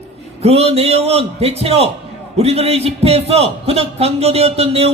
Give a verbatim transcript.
그 내용은 대체로 우리들의 집회에서 거듭 강조되었던 내용